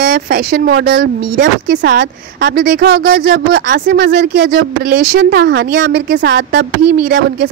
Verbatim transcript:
Fashion model Meerab के साथ। आपने देखा होगा जब आसिम अजहर का जब रिलेशन था हानिया आमिर के साथ, तब भी मीरब उनके